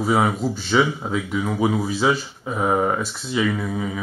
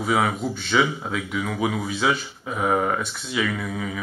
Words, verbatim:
Vous trouvez un groupe jeune avec de nombreux nouveaux visages. Euh, Est-ce qu'il y a une, une